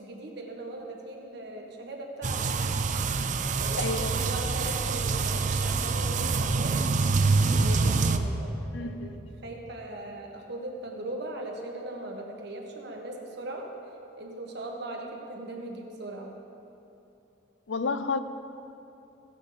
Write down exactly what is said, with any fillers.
جديده اللي انا واخده فيه الشهاده بتاعتي. خايفه اخد التجربه علشان انا ما بتكيفش مع الناس بسرعه. انت ما شاء الله عليكي بتندمجي بسرعه. والله خالص